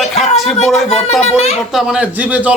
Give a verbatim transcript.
খাচ্ছি বড়ই ভর্তা, বড়ই ভর্তা মানে জিভে জল